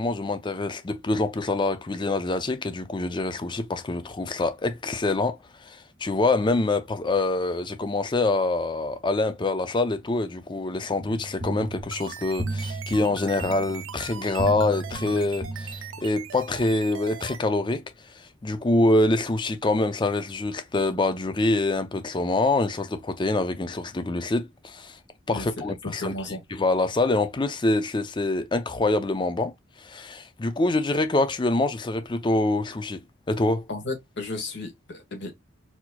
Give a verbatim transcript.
Moi, je m'intéresse de plus en plus à la cuisine asiatique et du coup, je dirais sushi parce que je trouve ça excellent. Tu vois, même euh, par- euh, j'ai commencé à aller un peu à la salle et tout et du coup, les sandwichs, c'est quand même quelque chose de qui est en général très gras et très et pas très et très calorique. Du coup, euh, les sushis quand même, ça reste juste euh, bah, du riz et un peu de saumon, une source de protéines avec une source de glucides. Parfait pour C'est une c'est personne vraiment qui, ça. qui va à la salle et en plus, c'est c'est- c'est incroyablement bon. Du coup, je dirais qu'actuellement, je serais plutôt sushi. Et toi? En fait, je suis, eh bien,